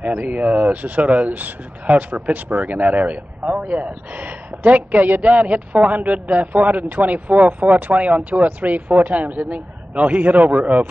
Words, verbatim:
And he uh, sort of scouts for Pittsburgh in that area. Oh, yes. Dick, uh, your dad hit four hundred, uh, four twenty-four, four twenty on two or three, four times, didn't he? No, he hit over uh,